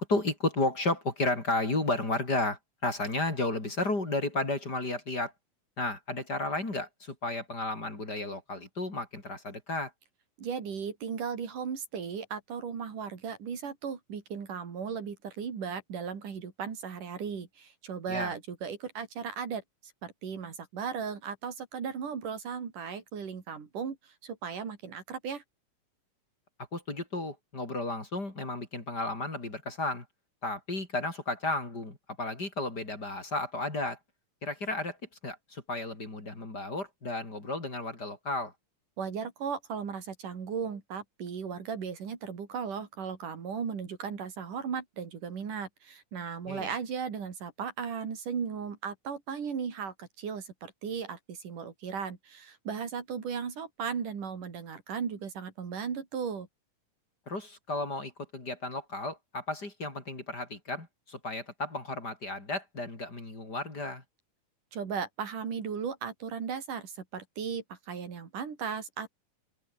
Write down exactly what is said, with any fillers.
Aku tuh ikut workshop ukiran kayu bareng warga. Rasanya jauh lebih seru daripada cuma lihat-lihat. Nah, ada cara lain nggak supaya pengalaman budaya lokal itu makin terasa dekat? Jadi, tinggal di homestay atau rumah warga bisa tuh bikin kamu lebih terlibat dalam kehidupan sehari-hari. Ya, Coba juga ikut acara adat seperti masak bareng atau sekedar ngobrol santai keliling kampung supaya makin akrab ya. aku setuju tuh. Ngobrol langsung memang bikin pengalaman lebih berkesan. Tapi kadang suka canggung, apalagi kalau beda bahasa atau adat. Kira-kira ada tips nggak supaya lebih mudah membaur dan ngobrol dengan warga lokal? Wajar kok kalau merasa canggung, tapi warga biasanya terbuka loh kalau kamu menunjukkan rasa hormat dan juga minat. Nah, mulai Oke. aja dengan sapaan, senyum, atau tanya nih hal kecil seperti arti simbol ukiran. Bahasa tubuh yang sopan dan mau mendengarkan juga sangat membantu tuh. Terus kalau mau ikut kegiatan lokal, apa sih yang penting diperhatikan supaya tetap menghormati adat dan nggak menyinggung warga? Coba pahami dulu aturan dasar seperti pakaian yang pantas